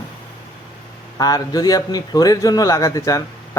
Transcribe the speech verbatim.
আর যদি আপনি ফ্লোরের জন্য লাগাতে চান